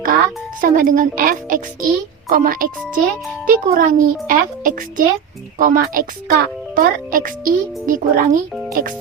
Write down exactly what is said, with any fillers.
K sama dengan F X Y, X C dikurangi F X Y, X K per X Y dikurangi X